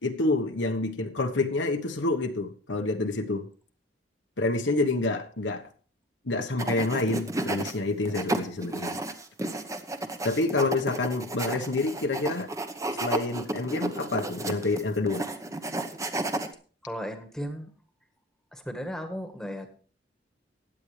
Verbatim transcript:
Itu yang bikin konfliknya itu seru gitu kalau dilihat dari situ. Premisnya jadi nggak nggak nggak sama kayak yang lain premisnya, itu yang saya suka sih sebenarnya. Tapi kalau misalkan Bang Ray sendiri kira-kira selain Endgame apa tuh yang, ke- yang kedua? Kalau Endgame sebenarnya aku nggak ya